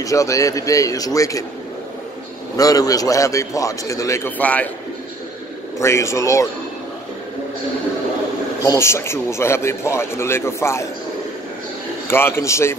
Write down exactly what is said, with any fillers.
each other every day is wicked. Murderers will have their parts in the lake of fire. Praise the Lord. Homosexuals will have their part in the lake of fire. God can save